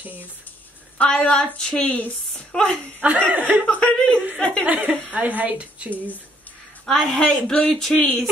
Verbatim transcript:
Cheese. I love cheese. What, what do you say? I hate cheese. I hate blue cheese.